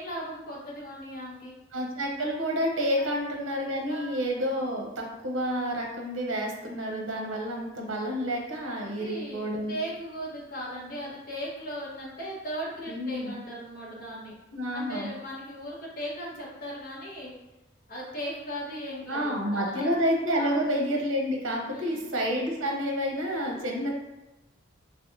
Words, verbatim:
లాభం కొత్తది కొనియడానికి? ఆ! చెక్కలు కూడా టేకు అంటున్నారు గానీ, ఏదో తక్కువ రకంవి వేస్తున్నారు. దానివల్ల అంత బలం లేక ఇది ఇరిగిపోవడం. టేకుది కాదండి. అది టేకులో ఉందంటే థర్డ్ గ్రేడ్ టేక్ హ్మ్. అంటారనమాట దాన్ని. అంటే ఆహా! మనకి ఊరికే టేకు అని చెప్తారు గానీ, అది టేకు కాదు ఏం ఆ! కాదు. చాలా మధ్యలోదైతే ఎలాగో వెయ్యరులెండి. కాకపోతే ఈ సైడ్స్ అనేవైనా చిన్న